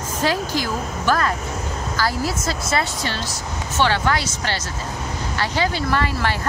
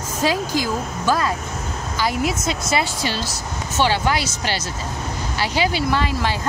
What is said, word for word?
Thank you, but I need suggestions for a vice president. I have in mind my